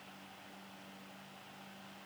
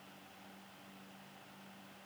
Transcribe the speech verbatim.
(no speech)